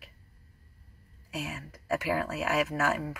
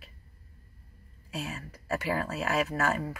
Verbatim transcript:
And apparently I have not improved